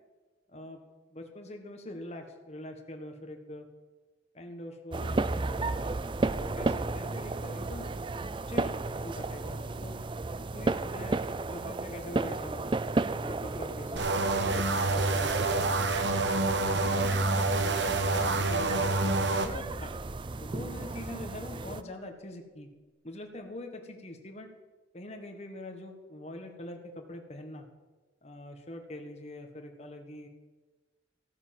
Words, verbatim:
अ, बचपन से एकदम ऐसे रिलैक्स रिलैक्स कह लो या फिर एक काइंड ऑफ कह सकते हैं फिर एक एक चिल मूड टाइप का। और उसमें मैं जब अपने घर पे मेडिटेशन करता हूँ, मैं मतलब कि हाँ, तो वो मैंने चीज़ें जो है वो बहुत ज़्यादा अच्छे से की। मुझे लगता है वो एक अच्छी चीज़ थी, बट कहीं न कहीं पे मेरा जो वॉयलेट कलर के कपड़े पहनना, अ, शर्ट कह लीजिए या फिर एक अलग ही